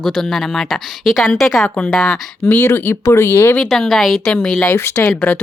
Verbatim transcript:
తగ్గుతుందన్నమాట. ఇక అంతేకాకుండా మీరు ఇప్పుడు ఏ విధంగా అయితే మీ లైఫ్ స్టైల్ బ్రతుకు